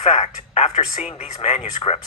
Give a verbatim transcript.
In fact, after seeing these manuscripts,